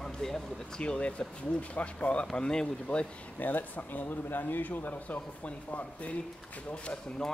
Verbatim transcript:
There, look at the teal there, it's a wool plush pile up on there, would you believe? Now that's something a little bit unusual, that'll sell for twenty-five to thirty. There's also some nice